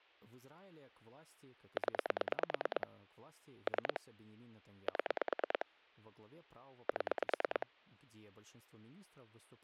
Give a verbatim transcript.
В Израиле к власти, как известно недавно, к власти вернулся Беньямин Нетаньяху во главе правого правительства, где большинство министров выступает